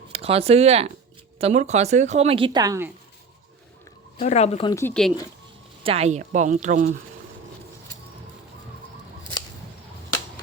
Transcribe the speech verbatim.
ขอซื้อสมมุติขอซื้อเขาไม่คิดตังค์เนี่ยแล้วเราเป็นคนขี้เก่งใจบอกตรง